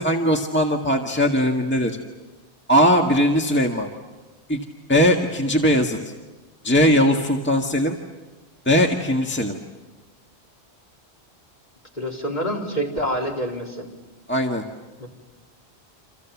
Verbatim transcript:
hangi Osmanlı padişahı dönemindedir? A. birinci Süleyman, B. ikinci Beyazıt, C. Yavuz Sultan Selim, D. ikinci Selim. Kapitülasyonların sürekli hale gelmesi. Aynen.